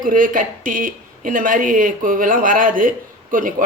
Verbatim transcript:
குரு கட்டி இந்த மாதிரி எல்லாம் வராது. கொஞ்சம்